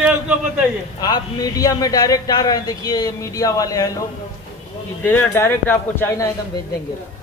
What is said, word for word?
उसको बताइए। आप मीडिया में डायरेक्ट आ रहे हैं, देखिए ये मीडिया वाले हैं लोग, डायरेक्ट आपको चाइना एकदम भेज देंगे।